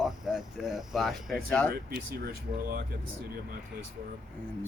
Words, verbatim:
That uh, Flash picked up. B C Rich Warlock at the studio, my place for him. And